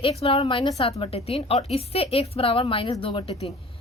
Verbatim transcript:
X बराबर minus सात बटे तीन और इससे एक्स बराबर माइनस दो बटे तीन।